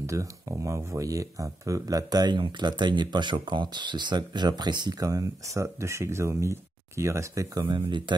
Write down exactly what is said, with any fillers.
deux. Au moins vous voyez un peu la taille, donc la taille n'est pas choquante. C'est ça que j'apprécie quand même ça de chez Xiaomi, qui respecte quand même les tailles.